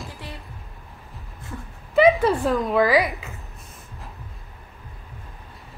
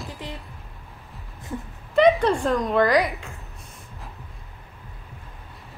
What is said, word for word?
That doesn't work.